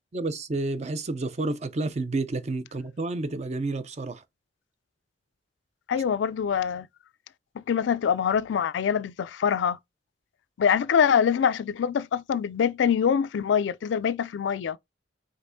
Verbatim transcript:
حاجة بس بحس بزفارة في أكلها في البيت، لكن كمطاعم بتبقى جميلة بصراحة. أيوه برضه ممكن مثلًا تبقى بهارات معيّنة بتزفّرها، ب على فكرة لازم عشان تتنضّف أصلًا بتبات تاني يوم في المَيّة، بتفضل بايتة في المَيّة.